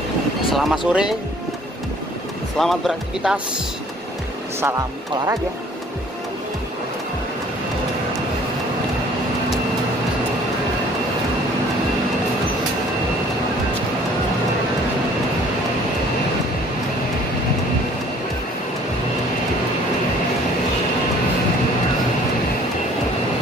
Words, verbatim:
Selamat sore, selamat beraktivitas, salam olahraga.